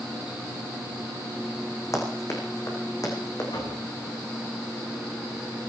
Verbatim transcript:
(no speech)